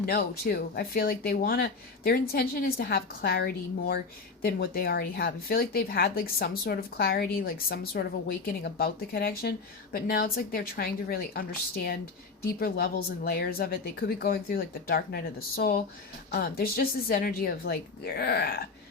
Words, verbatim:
know too. I feel like they want to, their intention is to have clarity more than what they already have. I feel like they've had like some sort of clarity, like some sort of awakening about the connection, but now it's like they're trying to really understand deeper levels and layers of it. They could be going through like the dark night of the soul. Um, there's just this energy of like, ugh.